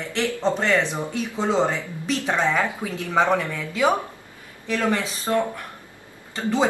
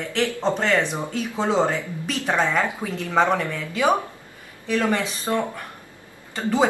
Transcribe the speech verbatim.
e ho preso il colore B tre, quindi il marrone medio, e l'ho messo due